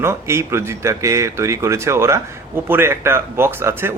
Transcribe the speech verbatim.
এই প্রজেক্টটাকে তৈরি করেছে ওরা। উপরে একটা বক্স আছে,